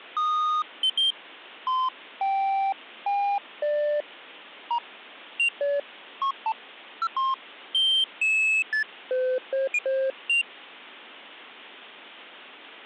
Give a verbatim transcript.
(no speech)